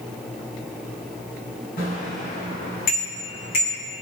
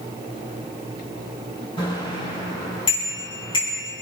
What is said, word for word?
(no speech)